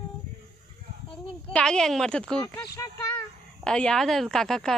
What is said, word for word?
ಕಾಗೆ ಹೆಂಗೆ ಮಾಡ್ತದೆ ಕೂಗ್ ಯಾವ್ದಾದ್ರು ಕಾಕ